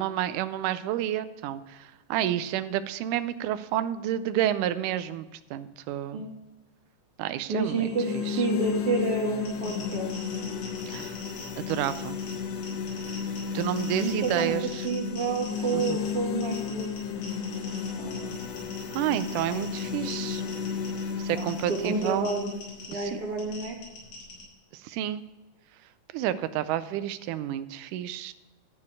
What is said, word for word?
uma, é uma mais-valia. Então, ah, isto ainda por cima é microfone de, de gamer mesmo, portanto... Sim. Ah, isto é muito fixe. Adorava. Tu não me dês ideias. Ah, então é muito fixe. Isso é compatível. Sim. Pois é, o que eu estava a ver, isto é muito fixe.